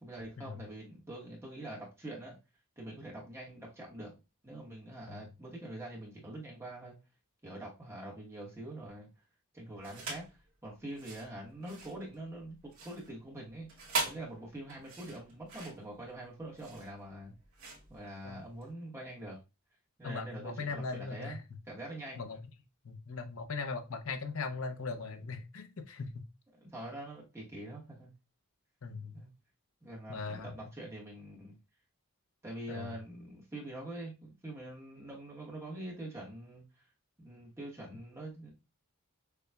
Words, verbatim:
không biết là đi không, tại vì tôi tôi nghĩ là đọc truyện á thì mình có thể đọc nhanh đọc chậm được. Nếu mà mình hả muốn tiết kiệm thời gian thì mình chỉ có lướt nhanh qua thôi, kiểu đọc hả đọc nhiều nhiều xíu rồi tranh thủ làm cái khác. Còn phim thì hả nó cố định, nó nó cố định từng khung hình ấy. Có nghĩa là một bộ phim hai mươi phút thì ông mất bắt buộc phải ngồi coi trong hai mươi phút đâu, chứ ông không phải nào mà gọi là ông muốn coi nhanh được. Ông nên là, bật nên là tôi một phẩy chỉ năm đọc lên truyện là cũng được thế á, á. cảm giác nó nhanh. Bật một bật một phẩy năm hay bật bật hai chấm không lên cũng được mà. Thôi đó nó kỳ kỳ lắm. Ừ. Còn là Mà đọc, đọc truyện thì mình, tại vì ờ, ờ, phim thì nó có phim thì nó, nó, nó, có- nó có cái tiêu chuẩn, ừ, tiêu chuẩn nó